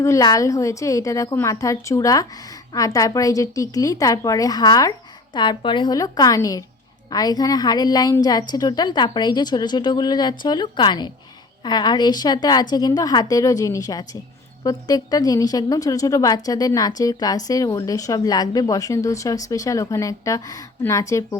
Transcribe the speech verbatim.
লাল হয়েছে। এটা দেখো মাথার চূড়া, আর তারপরে এই যে টিকলি, তারপরে হার, তারপরে হলো কানের, আর এখানে হারের লাইন যাচ্ছে টোটাল, তারপরে এই যে ছোটো ছোটোগুলো যাচ্ছে হলো কানের, আর আর এর সাথে আছে কিন্তু হাতেরও জিনিস আছে। প্রত্যেকটা জিনিস একদম ছোটো ছোটো বাচ্চাদের নাচের ক্লাসের ওদের সব লাগবে। বসন্ত উৎসব স্পেশাল, ওখানে একটা নাচের